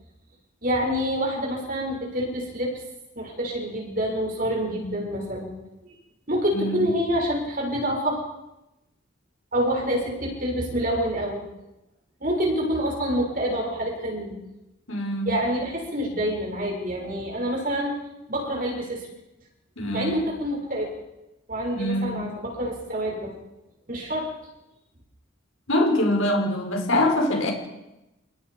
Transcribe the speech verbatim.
يعني واحدة مثلا بتلبس لبس محتشم جدا وصارم جدا مثلا، ممكن تكون مم. هي عشان تخبي ضعفها. او واحدة يا ستي بتلبس ملون قوي، ممكن تكون اصلا مكتئبة وحالتها نفسية. مم. يعني بحس مش دايما عادي، يعني انا مثلا بكره البس اسود مع اني ممكن مم. اكون مكتئبة وعندي مثلا مم. عز- بكره السواد مثلا، مش شرط. ممكن برضه، بس عارفة في الآخر